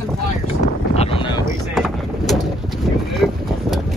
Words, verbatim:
Pliers. I don't know. What do you say?